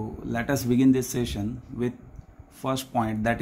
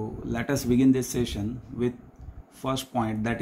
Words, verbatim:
Let us begin this session with first point, that